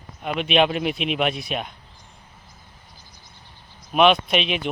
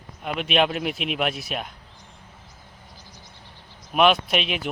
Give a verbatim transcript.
આ બધી આપણે મેથીની ભાજી છે. આ મસ્ત થઈ ગઈ.